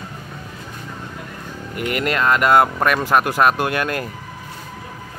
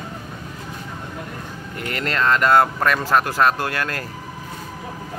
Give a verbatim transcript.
Ini ada prem satu-satunya nih.